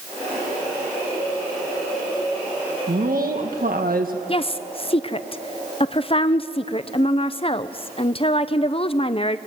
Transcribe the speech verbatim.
Rule applies. Yes, secret. A profound secret among ourselves, until I can divulge my marriage